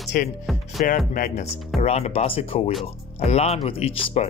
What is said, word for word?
ten ferrite magnets around a bicycle wheel, aligned with each spoke.